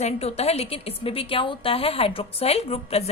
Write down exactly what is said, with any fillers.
present होता है, लेकिन इसमें भी क्या होता है, हाइड्रोक्साइल ग्रुप प्रेजेंट